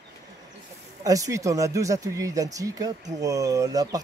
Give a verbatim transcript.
Ensuite, on a deux ateliers identiques pour euh, la partie